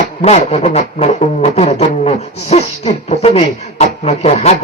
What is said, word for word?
আপনার এবং আপনার উম্মতের জন্য সৃষ্টির প্রথমে আপনাকে হাত